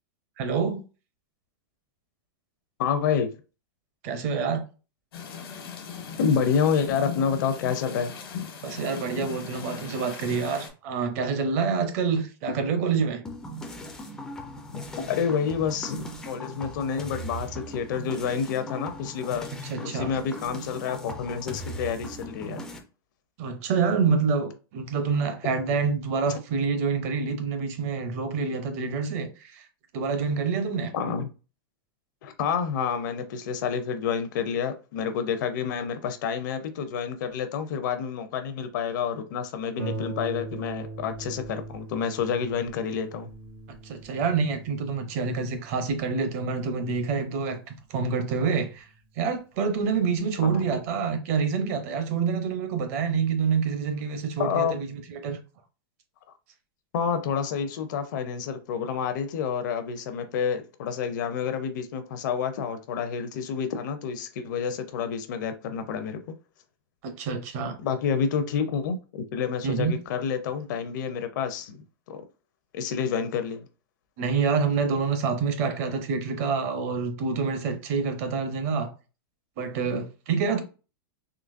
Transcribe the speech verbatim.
Hello. हाँ भाई। कैसे हो यार? बढ़िया हूँ यार, अपना बताओ क्या चल रहा है। बस यार बढ़िया, बहुत दिनों बाद तुमसे बात करी यार। आ, कैसे चल रहा है आजकल? क्या कर रहे हो कॉलेज में? अरे वही बस, कॉलेज में तो नहीं बट बाहर से थिएटर जो ज्वाइन किया था ना पिछली बार, अच्छा अच्छा। उसी में अभी काम चल रहा है, परफॉर्मेंसेस की तैयारी चल रही है यार। तो अच्छा यार, मतलब मतलब तुमने एट द एंड दोबारा फील्ड ये ज्वाइन कर ही ली तुमने? बीच में ड्रॉप ले लिया था थिएटर से, दोबारा ज्वाइन कर लिया तुमने? हाँ हाँ हाँ, मैंने पिछले साल ही फिर ज्वाइन कर लिया। मेरे को देखा कि मैं मेरे पास टाइम है अभी तो ज्वाइन कर लेता हूँ, फिर बाद में मौका नहीं मिल पाएगा और उतना समय भी नहीं मिल पाएगा कि मैं अच्छे से कर पाऊँ, तो मैं सोचा कि ज्वाइन कर ही लेता हूँ। अच्छा अच्छा यार, नहीं एक्टिंग तो तुम अच्छी हल्का से खासी कर लेते हो, मैंने तुम्हें देखा है एक दो एक्ट परफॉर्म करते हुए यार। पर तूने भी बीच में छोड़ दिया था, क्या रीजन क्या था यार छोड़ने का? तूने मेरे को बताया नहीं कि तूने किस रीजन की वजह से छोड़ दिया था हाँ बीच में थिएटर। हाँ, थोड़ा सा इशू था, फाइनेंशियल प्रॉब्लम आ रही थी और अभी समय पे थोड़ा सा एग्जाम वगैरह भी बीच में फंसा हुआ था और थोड़ा हेल्थ इशू भी था ना, तो इसकी वजह से थोड़ा बीच में गैप करना पड़ा मेरे को। अच्छा अच्छा। बाकी अभी तो ठीक हूँ, इसलिए मैं सोचा कि हम्म। कर लेता हूँ, टाइम भी है मेरे पास, तो इसलिए ज्वाइन कर लिया। नहीं यार, हमने दोनों ने साथ में स्टार्ट करा था थिएटर का, और तू तो मेरे से अच्छे ही करता था हर जगह। बट ठीक है यार,